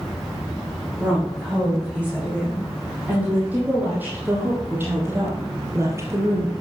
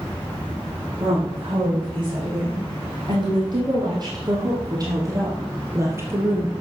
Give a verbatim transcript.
Wrong cove, he said again, and lifting the latch to the hook which held it up, left the room.